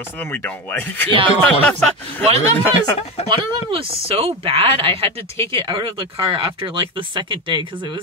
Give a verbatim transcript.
Most of them we don't like. Yeah, one of them, one of them was one of them was so bad I had to take it out of the car after like the second day because it was